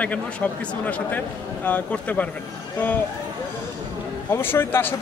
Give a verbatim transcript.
কেন সবকিছু ওনার সাথে করতে পারবেন। তো অবশ্যই তার সাথে